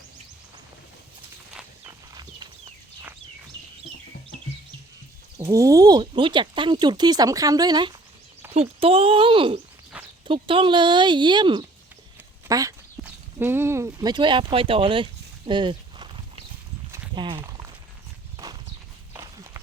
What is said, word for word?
โอ้โหรู้จักตั้งจุดที่สำคัญด้วยนะถูกต้องถูกต้องเลยเยี่ยมปะอืมมาช่วยอาพลอยต่อเลยเออจ้า